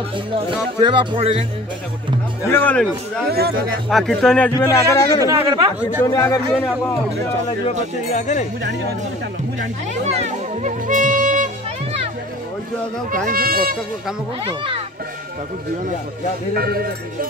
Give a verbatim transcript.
सेवा पड़े ये वाले आ कितने आजीवन आगे आगे कितने आगे जीवन आप चला जीवन बच्चे आगे रे मु जानि मु जानि ओइ जो कहीं से कष्ट काम कर तो ताको दियो ना धीरे धीरे